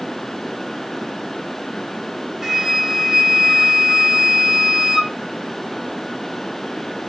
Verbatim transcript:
(no speech)